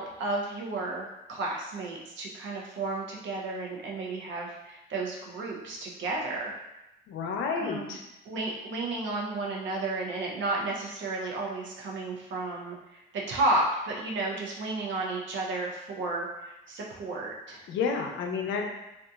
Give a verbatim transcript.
of your classmates to kind of form together and, and maybe have those groups together. Right. Um, le- leaning on one another and, and it not necessarily always coming from the top, but you know, just leaning on each other for support. Yeah, I mean that